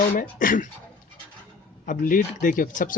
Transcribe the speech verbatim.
मैं अब लीड देखिए सबसे